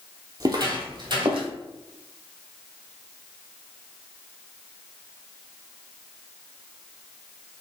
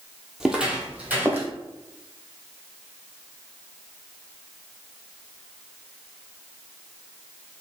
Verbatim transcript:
(no speech)